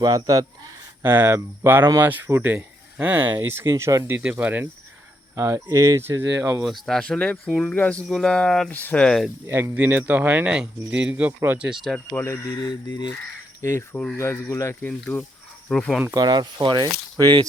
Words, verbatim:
অর্থাৎ বারো মাস ফুটে, হ্যাঁ স্ক্রিনশট দিতে পারেন। এই হচ্ছে যে অবস্থা। আসলে ফুল গাছগুলার একদিনে তো হয় নাই, দীর্ঘ প্রচেষ্টার ফলে ধীরে ধীরে এই ফুল গাছগুলা কিন্তু রোপণ করার পরে হয়েছে।